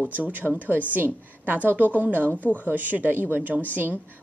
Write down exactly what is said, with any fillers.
组成特性，打造多功能复合式的艺文中心，